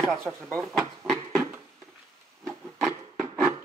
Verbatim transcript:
gaat straks naar de bovenkant.